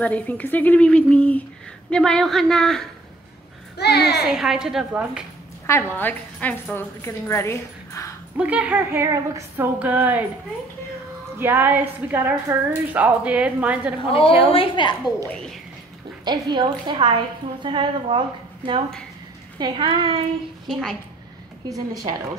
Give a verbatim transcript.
But I think because they're gonna be with me. Diba, Johanna? Wanna say hi to the vlog? Hi vlog. I'm still getting ready. Look at her hair, it looks so good. Thank you. Yes, we got our hers all did. Mine's in a ponytail. Oh, my fat boy. Ezio, say hi. You wanna say hi to the vlog? No? Say hi. Say hi. He's in the shadows.